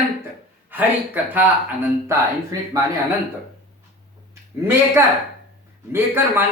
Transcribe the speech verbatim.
अनंत, हरि कथा अनंता, इन्फिनिट माने अनंत। Maker, maker माने